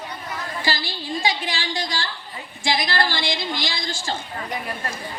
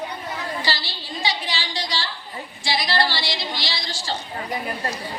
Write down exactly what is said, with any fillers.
కానీ ఇంత గ్రాండ్గా జరగడం అనేది మీ అదృష్టం.